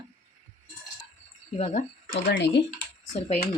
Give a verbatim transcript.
ಇವಾಗ ಒಗ್ಗರಣೆಗೆ ಸ್ವಲ್ಪ ಎಣ್ಣೆ